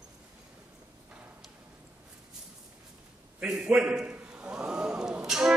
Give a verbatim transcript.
cincuenta.